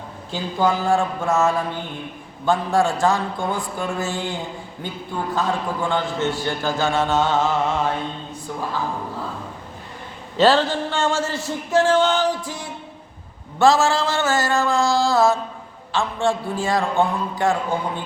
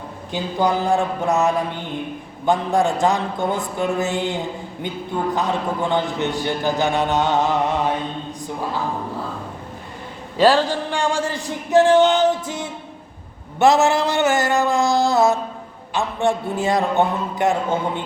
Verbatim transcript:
কিন্তু আল্লাহ রাব্বুল আলামিন বান্দার জান কবজ করবে, মৃত্যু কার কখন আসবে সেটা জানা নাই। সুবহানাল্লাহ। এর জন্য আমাদের শিক্ষা নেওয়া উচিত। বাবার আমার, ভাইয়ের আমার, আমরা দুনিয়ার অহংকার অহমি